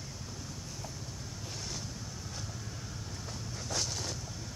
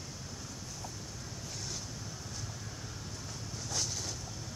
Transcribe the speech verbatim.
(no speech)